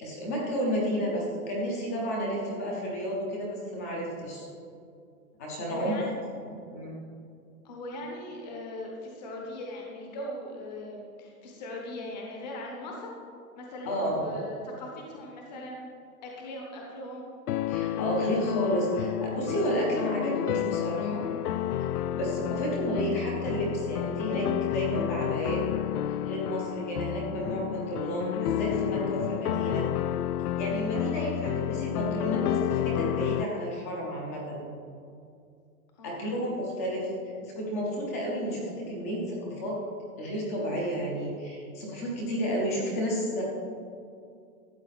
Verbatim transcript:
الس مكة والمدينة بس، كان نفسي طبعًا ألِف بقى في الرياض وكده بس ما عرفتش، عشان هو عُمرة يعني بصراحة. إمم. هو يعني آآ في السعودية يعني الجو آآ في السعودية يعني غير عن مصر مثلًا؟ آه. وثقافتهم مثلًا، أكله أكلهم كيف؟ آه، غير خالص. أ بُصّي، هو الأكل ما عجبنيش بصراحة، بس ثقافتهم غير، حتى اللبس، يعني أنتِ هناك دايمًا بعبايات، غير مصر هنا، هناك ممنوع البنطلونات بالذات في مكة وفي المدينة، يعني المدينة ينفع تلبسي البنطلونات بس في حتت بعيدة عن الحرم عامةً. آه. أكلهم مختلف، بس كنت مبسوطة أوي إني شُفت كمية ثقافات غير طبيعية، يعني ثقافات كتيرة أوي، شُفت ناس